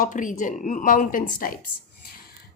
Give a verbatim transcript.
of region, mountains types.